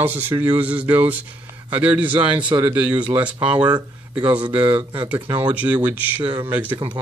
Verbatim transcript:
also uses those. Uh, they're designed so that they use less power because of the uh, technology which uh, makes the component